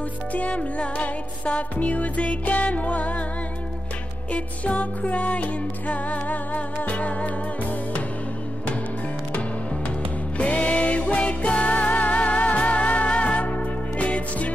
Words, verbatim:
Dim lights, soft music and wine, it's your crying time. Hey, wake up.